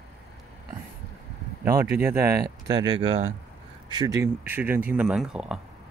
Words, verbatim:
然后直接在在这个市政市政厅的门口啊，